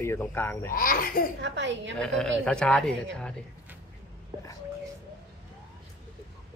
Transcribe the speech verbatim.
อยู่ตรงกลางเลยถ้าไปอย่างเงี้ยมันต้องช้าๆดิช้าๆดิ